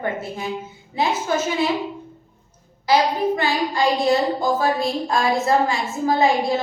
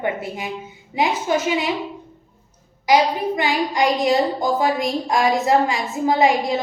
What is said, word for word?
पढ़ते हैं। Next question है, every prime ideal of a ring are is a maximal ideal